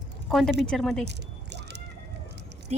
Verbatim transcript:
कोणत्या पिक्चरमध्ये?